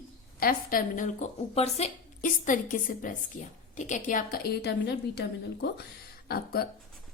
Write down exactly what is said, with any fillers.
F terminal को ऊपर से इस तरीके से प्रेस किया, ठीक है, कि आपका ए टर्मिनल बी टर्मिनल को आपका